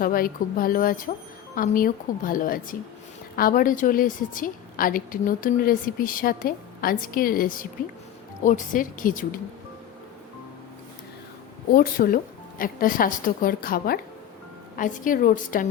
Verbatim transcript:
সবাই খুব ভালো আছো, আমিও খুব ভালো আছি। আবারও চলে এসেছি আরেকটি নতুন রেসিপির সাথে। আজকের রেসিপি ওটসের খিচুড়ি। ওটস হলো একটা স্বাস্থ্যকর খাবার। আজকের ওটসটা আমি